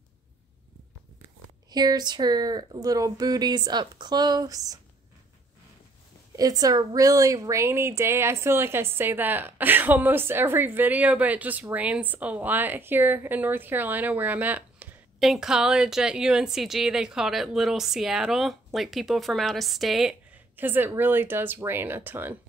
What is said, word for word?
Here's her little booties up close. It's a really rainy day. I feel like I say that almost every video, but it just rains a lot here in North Carolina where I'm at. In college at U N C G, they called it Little Seattle, like people from out of state, because it really does rain a ton.